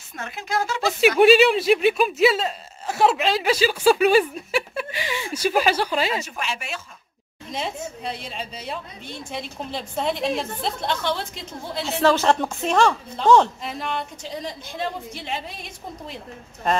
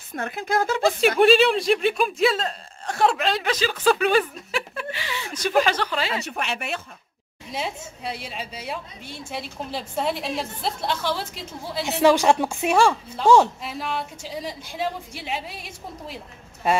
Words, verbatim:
خصنا كان كنهضر بس تيقولي لهم نجيب لكم ديال خرب عين باش ينقصوا في الوزن. نشوفوا حاجه اخرى ياك نشوفوا عبايه اخرى بنات. ها هي العبايه بينتها لكم لابساها لان بزاف الاخوات كيطلبوا انني حسنا واش غتنقصيها طول. انا كت... انا الحلاوه في ديال العبايه هي تكون طويله.